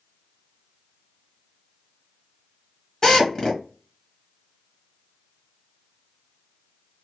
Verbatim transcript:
(no speech)